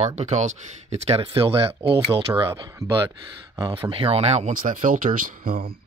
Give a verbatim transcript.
part because it's got to fill that oil filter up. But uh, from here on out, once that filters, um,